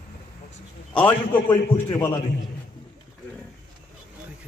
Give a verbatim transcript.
आज उनको कोई पूछने वाला नहीं है।